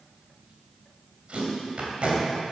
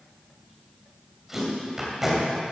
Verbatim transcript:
(no speech)